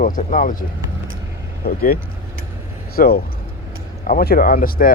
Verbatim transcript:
technology. Okay, so I want you to understand